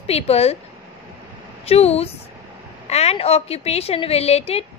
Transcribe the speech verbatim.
people choose an occupation related